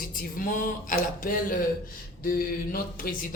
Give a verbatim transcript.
Positivement à l'appel de notre président